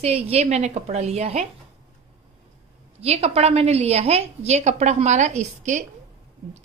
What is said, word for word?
से ये मैंने कपड़ा लिया है, ये कपड़ा मैंने लिया है, ये कपड़ा हमारा इसके